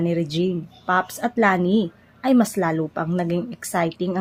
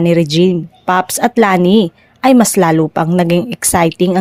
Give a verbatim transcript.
ni Regine, Paps at Lani ay mas lalo pang naging exciting